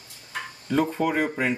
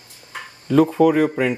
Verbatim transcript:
Look for your print.